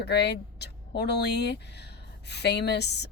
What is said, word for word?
grade, totally famous